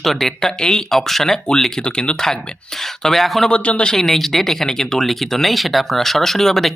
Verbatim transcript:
ডেটটা এই অপশানে উল্লিখিত কিন্তু থাকবে। তবে এখনও পর্যন্ত সেই নেক্সট ডেট এখানে কিন্তু উল্লিখিত নেই, সেটা আপনারা সরাসরিভাবে দেখতে